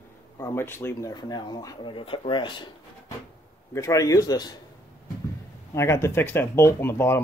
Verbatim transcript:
Or I might just leave them there for now. I'm gonna go cut grass. I'm gonna try to use this. I got to fix that bolt on the bottom.